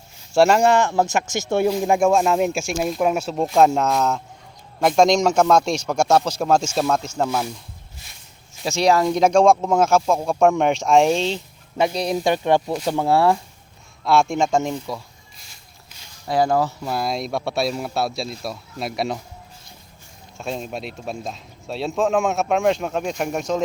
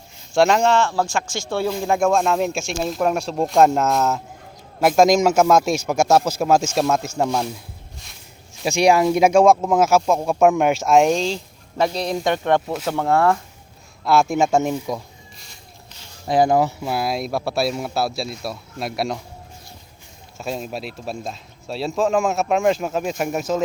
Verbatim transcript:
Sana nga mag-success to yung ginagawa namin kasi ngayon ko lang nasubukan na nagtanim ng kamatis, pagkatapos kamatis kamatis naman. Kasi ang ginagawa ko mga kapwa ko ka-farmers ay nag-i-intercrop po sa mga uh, tinatanim ko. Ayan o, oh, may iba pa tayong mga tao dyan dito, nag ano, saka yung iba dito banda. So yun po no mga ka-farmers, mga kabits, hanggang sulit.